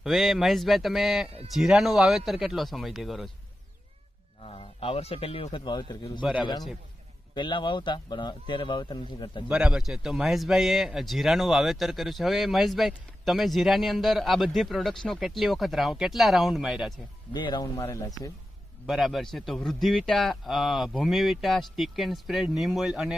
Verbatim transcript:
હવે મહેશભાઈ, તમે જીરાનું વાવેતર કેટલો સમયથી કરો છો? આ વર્ષે પહેલી વખત વાવેતર કર્યું. બરાબર છે. પહેલા વાવતા પણ અત્યારે વાવેતર નથી કરતા. બરાબર છે. તો મહેશભાઈએ જીરાનું વાવેતર કર્યું છે. હવે મહેશભાઈ, તમે જીરાની અંદર આ બધી પ્રોડક્ટ્સનો કેટલી વખત રાઉન્ડ કેટલા રાઉન્ડ માર્યા છે? બે રાઉન્ડ મારેલા છે. બરાબર છે. તો વૃદ્ધિવિટા, ભૂમિવિટા, stick and spread, neem oil અને